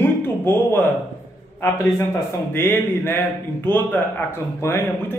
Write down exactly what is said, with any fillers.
Muito boa a apresentação dele, né, em toda a campanha, muita